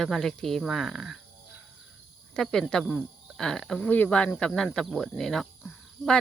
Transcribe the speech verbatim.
บ้านเลขที่มาถ้าเป็นตำอ่าผู้ใหญ่บ้านกำนันตำบลนี่เนาะบ้าน